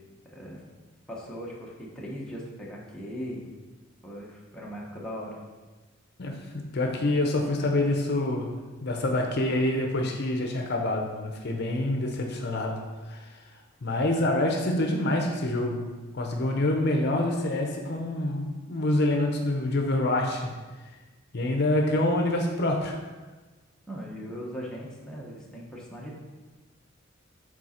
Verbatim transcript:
É, passou, tipo, eu fiquei três dias pra pegar Key. Foi, era uma época da hora. É. Pior que eu só fui saber disso, dessa da Key aí, depois que já tinha acabado. Eu fiquei bem decepcionado. Mas a Riot acertou demais com esse jogo. Conseguiu unir o melhor do C S com os elementos do, de Overwatch. E ainda criou um universo próprio. Ah, e os agentes, né, eles têm personalidade.